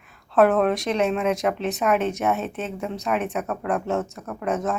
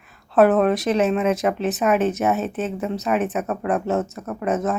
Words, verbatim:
हळूहळू शिलाई मारायची. आपली साडी जी आहे ती एकदम साडीचा कपडा, ब्लाऊजचा कपडा जो आहे